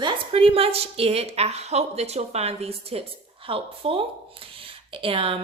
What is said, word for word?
That's pretty much it. I hope that you'll find these tips helpful. Um,